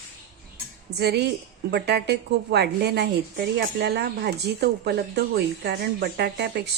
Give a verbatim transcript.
जरी बटाटे खूप वाढले नाहीत तरी आपल्याला भाजी तर उपलब्ध होईल, कारण बटाट्यापेक्षा